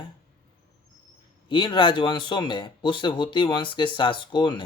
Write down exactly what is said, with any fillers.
इन राजवंशों में पुष्यभूति वंश के शासकों ने